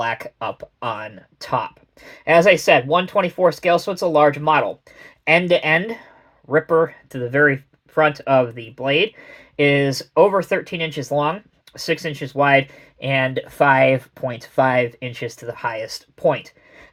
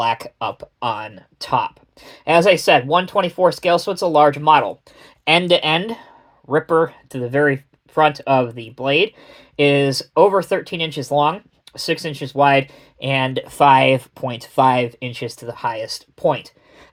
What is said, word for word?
black up on top. As I said, one twenty-four scale, so it's a large model. End to end, ripper to the very front of the blade is over thirteen inches long, six inches wide, and five point five inches to the highest point.